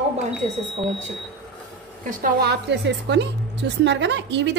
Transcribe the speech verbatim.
Stove on చేసేసుకోవచ్చు. ఇక stove off చేసేసుకొని చూస్తున్నారు కదా ఈ విధంగా